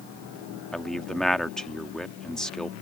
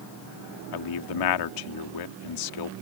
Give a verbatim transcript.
I leave the matter to your wit and skill.